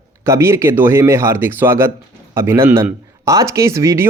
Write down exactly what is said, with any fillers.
कबीर के दोहे में हार्दिक स्वागत, अभिनंदन। आज के इस वीडियो